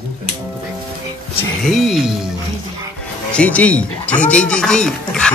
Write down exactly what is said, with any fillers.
Chị chị chị chị chị chị chị